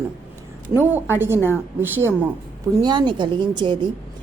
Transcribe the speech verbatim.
నువ్వు అడిగిన విషయము పుణ్యాన్ని కలిగించేది,